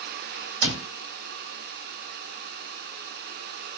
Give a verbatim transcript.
(no speech)